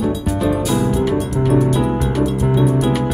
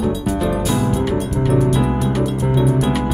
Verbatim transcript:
(no speech)